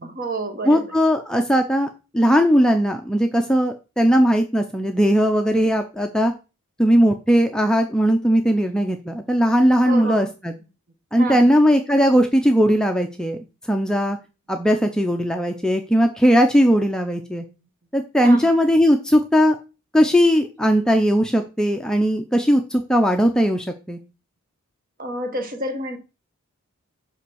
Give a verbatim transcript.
हो, मग बरोबर. अ, असं आता लहान मुलांना म्हणजे कसं त्यांना माहीत नसतं म्हणजे ध्येय वगैरे हे आप आता तुम्ही मोठे आहात म्हणून तुम्ही ते निर्णय घेतला. आता लहान-लहान हो, मुलं हो. असतात आणि हां. त्यांना मग एखाद्या गोष्टीची गोडी लावायची आहे. समजा अभ्यासाची गोडी लावायची आहे किंवा खेळाची गोडी लावायची आहे. तर हां, हां. त्यांच्यामध्ये ही उत्सुकता कशी आणता येऊ शकते आणि कशी उत्सुकता वाढवता येऊ शकते? अ, तसं जर म्हण